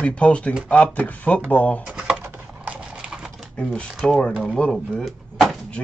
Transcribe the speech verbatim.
be posting Optic Football in the store in a little bit.